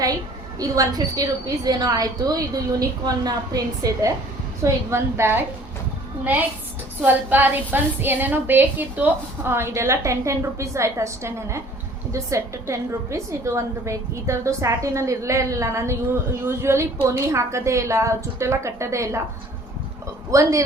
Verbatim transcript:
Type ಇದು one fifty rupees ಏನೋ ಆಯಿತು. ಇದು ಯೂನಿಕಾರ್ನ್ ಪ್ರಿಂಟ್ಸ್ ಇದೆ. ಸೊ ಇದು ಒಂದು ಬ್ಯಾಗ್. ನೆಕ್ಸ್ಟ್ ಸ್ವಲ್ಪ ರಿಬನ್ಸ್ ಏನೇನೋ ಬೇಕಿತ್ತು, ಇದೆಲ್ಲ ಟೆನ್ ಟೆನ್ ರುಪೀಸ್ ಆಯ್ತು ಅಷ್ಟೇನೆ. ಇದು ಸೆಟ್ ಟೆನ್ ರುಪೀಸ್. ಇದು ಒಂದು ಬೇಕು. ಈ ಥರದ್ದು ಸ್ಯಾಟಿನಲ್ಲಿ ಇರಲೇ ಇರಲಿಲ್ಲ. ನಾನು ಯೂ ಯೂಶ್ವಲಿ ಪೋನಿ ಹಾಕೋದೇ ಇಲ್ಲ, ಜುಟ್ಟೆಲ್ಲ ಕಟ್ಟೋದೇ ಇಲ್ಲ. ಒಂದು